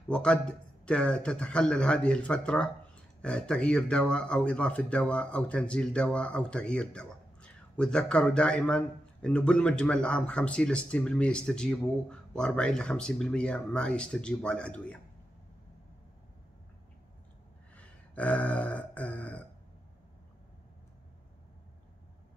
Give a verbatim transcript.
وقد تتخلل هذه الفترة تغيير دواء أو إضافة دواء أو تنزيل دواء أو تغيير دواء. وتذكروا دائما أنه بالمجمل العام خمسين إلى ستين بالمئة يستجيبوا وأربعين إلى خمسين بالمئة ما يستجيبوا على الأدوية. آآ آآ